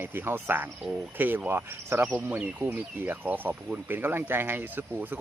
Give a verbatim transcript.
ที่เฮาสร้างโอเคบ่สำหรับผมมื้อนี้ครูมิกกี้ก็ขอขอบพระคุณเป็นกำลังใจให้สุปู